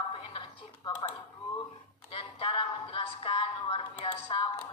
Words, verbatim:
P N R C Bapak Ibu, dan cara menjelaskan luar biasa.